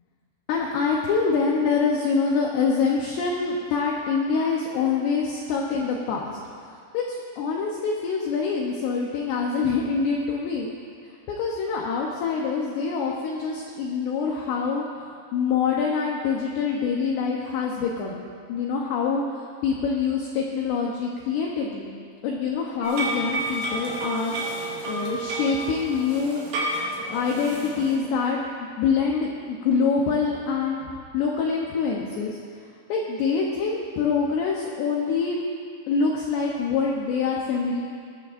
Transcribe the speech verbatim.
And I think then there is, you know, the assumption that India is always stuck in the past, which honestly feels very insulting as an Indian to me. Because, you know, outsiders, they often just ignore how modern and digital daily life has become. You know, how people use technology creatively. But, you know, how young people are uh, shaping new identities that blend global and local influences. Like they think progress only looks like what they are familiar.